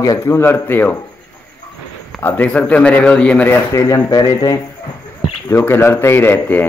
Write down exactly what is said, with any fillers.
क्या क्यों लड़ते हो? आप देख सकते हो मेरे विरोध, ये मेरे ऑस्ट्रेलियन पैरेट हैं जो कि लड़ते ही रहते हैं।